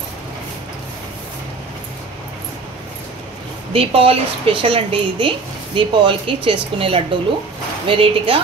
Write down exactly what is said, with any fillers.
Deepavali special అండి ఇది. దీపావళికి చేసుకునే లడ్డూలు వెరైటీగా